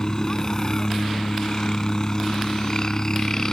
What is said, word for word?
(no speech)